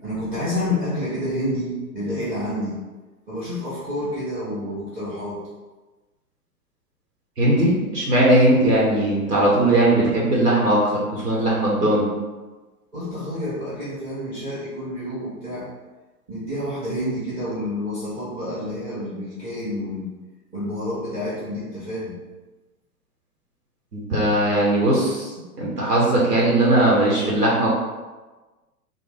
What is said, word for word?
أنا كنت عايز أعمل أكلة كده هندي للعيلة عندي، فبشوف أفكار كده و- واقتراحات. هندي اشمعنى هندي يعني انت على طول يعني بتحب اللحمة اكتر خصوصا اللحمة الضاني. قلت أغير بقى كده، فاهم؟ شرقي كل يوم وبتاع. نديها واحدة هندي كده، والوصفات بقى اللي هي بال- بالكاري وال- والبهارات بتاعتهم دي، أنت فاهم. انت يعني بص انت حظك يعني اللي انا ماليش في اللحمة